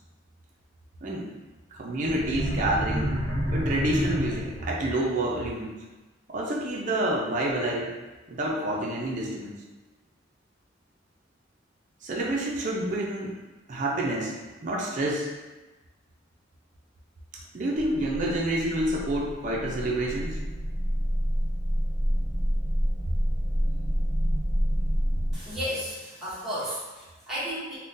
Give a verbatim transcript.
I mean, communities gathering with traditional music at low volumes also keep the vibe alive without causing any disturbance. Celebration should bring happiness, not stress. Do you think younger generation will support quieter celebrations? Yes, of course. I think